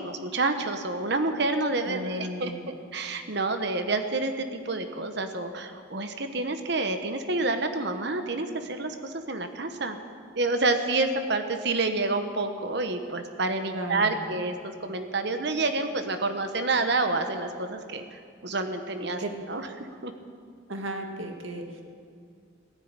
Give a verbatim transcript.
los muchachos o una mujer no debe de Mm, no debe hacer este tipo de cosas, o o es que tienes que tienes que ayudarle a tu mamá, tienes que hacer las cosas en la casa. Eh, o sea, sí, esa parte sí le llega un poco y, pues, para evitar claro. que estos comentarios le lleguen, pues, mejor no hace nada o hace las cosas que usualmente ni hace, ¿no? Que ajá, que que